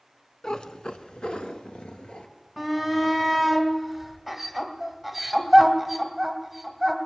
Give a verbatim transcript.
(no speech)